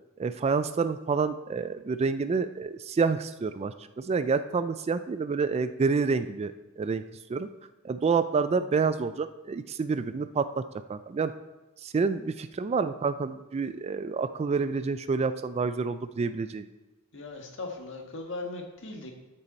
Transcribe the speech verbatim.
Eee, fayansların falan, eee, böyle rengini, eee, siyah istiyorum açıkçası. Yani gerçi tam da siyah değil de böyle, eee, gri rengi bir, eee, renk istiyorum. E, dolaplar da beyaz olacak. E, ikisi birbirini patlatacak kankam. Yani senin bir fikrin var mı kankam? Bir, eee, akıl verebileceğin, "Şöyle yapsan daha güzel olur." diyebileceğin? Ya estağfurullah, akıl vermek değil de